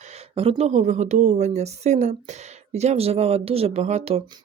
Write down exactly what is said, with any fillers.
грудного вигодовування сина я вживала дуже багато